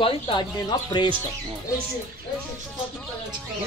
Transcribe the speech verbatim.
qualidade, menor preço. Esse, esse,